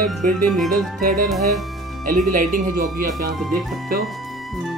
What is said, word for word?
Built in needle threader है, LED lighting है जो कि आप यहाँ पे देख सकते हो।